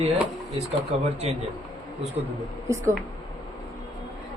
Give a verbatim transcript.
है, इसका cover change है, उसको दो। किसको?